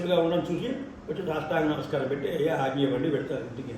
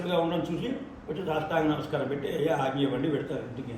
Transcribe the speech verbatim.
ఉండని చూసి వచ్చి సాష్టాంగ నమస్కారం పెట్టి అయ్యా ఆజ్ఞ ఇవ్వండి పెడతారు ఇంటికి.